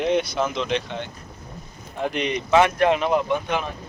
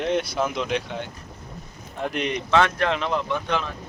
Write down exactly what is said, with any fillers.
એ સાંધો દેખાય આજે પાંચ હજાર નવા બંધાણા